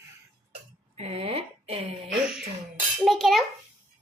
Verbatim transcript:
E, E, T. Me quedo